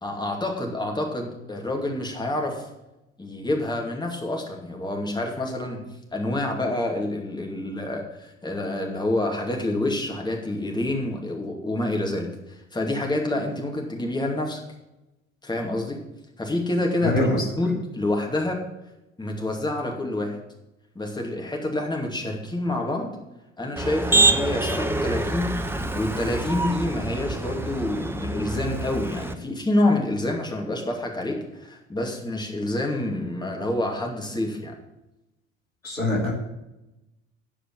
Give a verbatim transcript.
أ أعتقد أعتقد الراجل مش هيعرف يجيبها من نَفْسه أصلًا، يعني هو مش عارف مثلًا أنواع بقى ال ال ال آآ اللي هو حاجات للوِش وحاجات للإيدين و وما إلى ذلك، فدي حاجات لأ أنتِ ممكن تجيبيها لنَفْسِك، فاهم قصدي؟ ففي كده، كده فاهم هتبقى قصدك. مجهود لوحدها متوزّعة على كل واحد، بس ال الحتّة اللي إحنا متشاركين مع بعض، أنا شايف إن هي يا ستين، يا تلاتين والتلاتين دي ما هياش برضه الإلزام أوي يعني، في في نوع من الإلزام عشان ما ابقاش باضحك عليك، بس مش إلزام اللي هو حد السيف يعني. بُص أنا